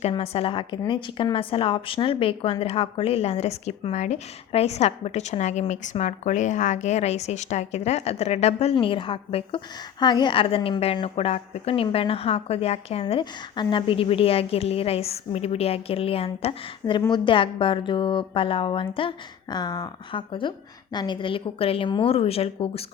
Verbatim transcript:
Chicken masala ಹಾಕಿದ್ದೀನಿ. Chicken masala optional, ಬೇಕು ಅಂದರೆ ಹಾಕ್ಕೊಳ್ಳಿ, ಇಲ್ಲಾಂದರೆ ಸ್ಕಿಪ್ ಮಾಡಿ. ರೈಸ್ ಹಾಕಿಬಿಟ್ಟು ಚೆನ್ನಾಗಿ ಮಿಕ್ಸ್ ಮಾಡ್ಕೊಳ್ಳಿ. ಹಾಗೆ ರೈಸ್ ಎಷ್ಟು ಹಾಕಿದರೆ ಅದರ ಡಬಲ್ ನೀರು ಹಾಕಬೇಕು. ಹಾಗೆ ಅರ್ಧ ನಿಂಬೆಹಣ್ಣು ಕೂಡ ಹಾಕಬೇಕು. ನಿಂಬೆಹಣ್ಣು ಹಾಕೋದು ಯಾಕೆ ಅಂದರೆ ಅನ್ನ ಬಿಡಿ ಬಿಡಿಯಾಗಿರಲಿ, ರೈಸ್ ಬಿಡಿ ಬಿಡಿಯಾಗಿರಲಿ ಅಂತ, ಅಂದರೆ ಮುದ್ದೆ ಆಗಬಾರ್ದು ಪಲಾವ್ ಅಂತ ಹಾಕೋದು. ನಾನು ಇದರಲ್ಲಿ ಕುಕ್ಕರಲ್ಲಿ ಮೂರು ವಿಷಲ್ ಕೂಗಿಸ್ಕೊಂಡು